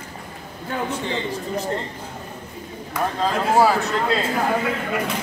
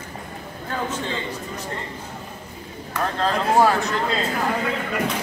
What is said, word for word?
Two stage, two stage. All right, guys, on the line, shake hands.